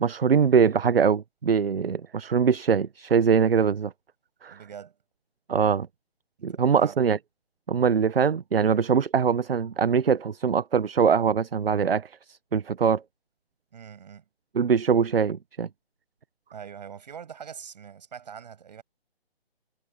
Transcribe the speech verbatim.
مشهورين ب بحاجة أوي، ب مشهورين بالشاي، الشاي زينا كده بالضبط. بجد. آه، هم لا. أصلًا يعني هم اللي فاهم، يعني ما بيشربوش قهوة مثلًا، أمريكا تحسّهم أكتر بيشربوا قهوة مثلًا بعد الأكل في الفطار، امم دول بيشربوا شاي، شاي. ايوه ايوه، في برضه حاجه اسم- سمعت عنها تقريبا،